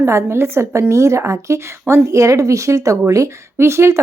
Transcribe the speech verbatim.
ಅದಾದಮೇಲೆ ಸ್ವಲ್ಪ ನೀರು ಹಾಕಿ ಒಂದು ಎರಡು ವಿಶಿಲ್ ತಗೊಳ್ಳಿ. ವಿಶಿಲ್